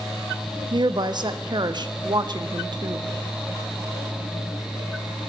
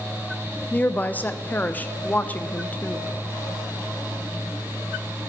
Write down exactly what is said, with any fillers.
Nearby sat Parrish, watching him too.